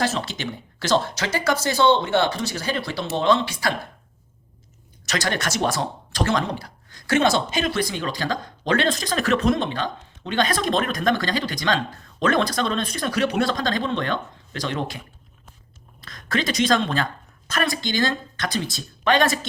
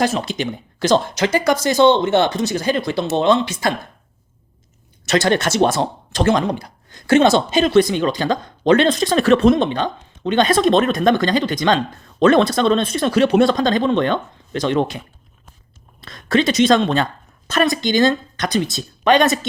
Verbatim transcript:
할 수는 없기 때문에. 그래서 절대값에서 우리가 부등식에서 해를 구했던 거랑 비슷한 절차를 가지고 와서 적용하는 겁니다. 그리고 나서 해를 구했으면 이걸 어떻게 한다? 원래는 수직선을 그려보는 겁니다. 우리가 해석이 머리로 된다면 그냥 해도 되지만 원래 원칙상으로는 수직선을 그려보면서 판단해보는 거예요. 그래서 이렇게 그릴 때 주의사항은 뭐냐? 파란색 길이는 같은 위치, 빨간색